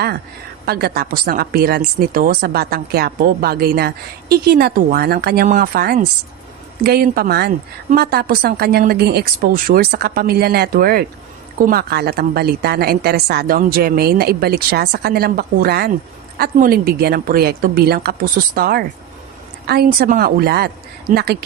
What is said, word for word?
Pagkatapos ng appearance nito sa Batang Quiapo, bagay na ikinatuwa ng kanyang mga fans. Gayunpaman, matapos ang kanyang naging exposure sa Kapamilya Network, kumakalat ang balita na interesado ang G M A na ibalik siya sa kanilang bakuran at muling bigyan ng proyekto bilang Kapuso star. Ayon sa mga ulat, nakikita